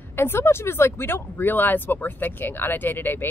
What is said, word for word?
And so much of it is like, we don't realize what we're thinking on a day-to-day basis.